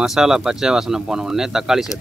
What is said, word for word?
மசாலா பச்சை வாசனை போன உடனே தக்காளி சேர்த்து